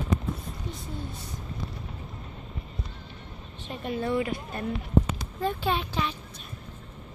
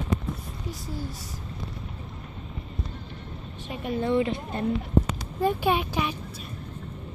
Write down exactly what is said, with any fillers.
species. There's like a load of them. Look at that.